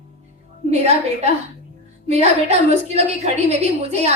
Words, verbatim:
मेरा बेटा मेरा बेटा मुश्किलों की घड़ी में भी मुझे